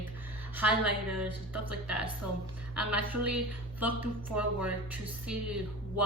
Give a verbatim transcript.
highlighters and stuff like that. So I'm actually looking forward to see what